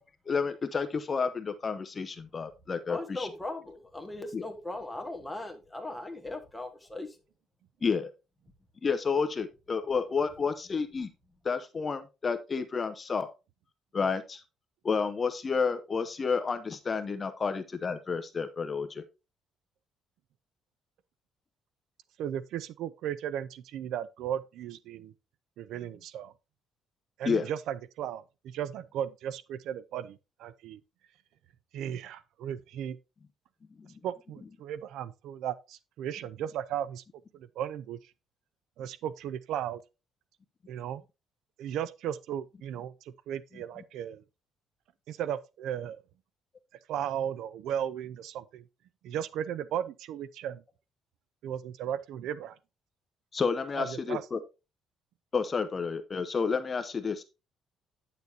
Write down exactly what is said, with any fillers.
Let me thank you for having the conversation, Bob. Like I Oh, it's no appreciate it. problem. I mean, it's Yeah. no problem. I don't mind. I don't. I can have a conversation. Yeah. Yeah. So Oche, uh, what what what say ye? That form that Abraham saw, right? Well, what's your what's your understanding according to that verse there, brother Oche? So the physical created entity that God used in revealing himself. And Yeah. it's just like the cloud. It's just that God just created a body and he he he spoke to, to Abraham through that creation, just like how he spoke through the burning bush, uh, spoke through the cloud, you know. He just just to, you know, to create a, like a, instead of uh, a cloud or whirlwind or something, he just created a body through which um, he was interacting with Abraham. So let me That's ask the you this. that's bro- Oh, sorry, brother. Uh, So let me ask you this.